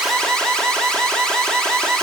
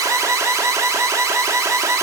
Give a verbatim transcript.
(no speech)